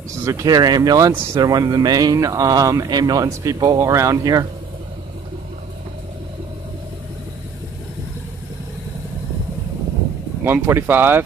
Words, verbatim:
This is a care ambulance. They're one of the main um, ambulance people around here. one forty-five.